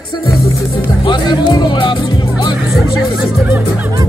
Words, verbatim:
Was im Mono ab.